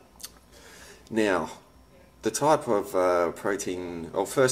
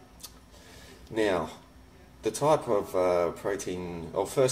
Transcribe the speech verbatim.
Now, the type of uh, protein, or first